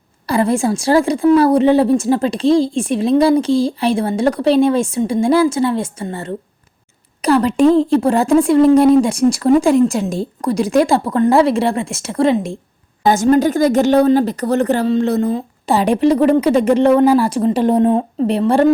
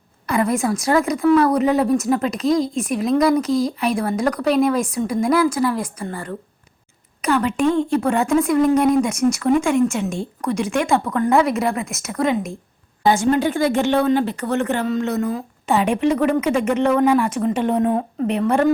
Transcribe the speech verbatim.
అరవై సంవత్సరాల క్రితం మా ఊర్లో లభించినప్పటికీ ఈ శివలింగానికి ఐదు వందలకు పైనే వయస్సు ఉంటుందని అంచనా వేస్తున్నారు. కాబట్టి ఈ పురాతన శివలింగాన్ని దర్శించుకుని తరించండి. కుదిరితే తప్పకుండా విగ్రహ ప్రతిష్టకు రండి. రాజమండ్రికి దగ్గరలో ఉన్న బిక్కవోలు గ్రామంలోనూ, తాడేపల్లిగూడెంకి దగ్గరలో ఉన్న నాచుగుంటలోనూ, భీమవరం